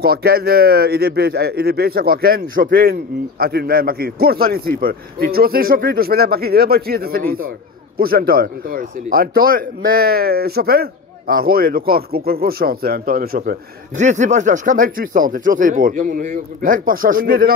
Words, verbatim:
Qualquer uh, idebência, qualquer shopping, atin ne maki. Kur thoni sipër? Ti çose shopping do shpëlet makinë, edhe bëj çihet të selis. Kush antar? Antar selis. Antar me shofer? A roje nuk ka ku shance antar me shofer. Gjithsesi bashkë, kam hek çuj sante, çose i bor. Hek pa shashmir